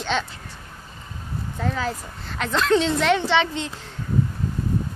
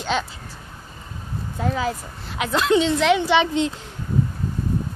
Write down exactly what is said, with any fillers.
Äh, sei leise. Also an demselben Tag wie